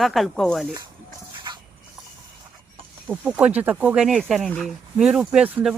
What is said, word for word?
కలుపుకోవాలి. ఉప్పు కొంచెం తక్కువగానే వేసానండి, మీరు ఉప్పు వేసుకుంటే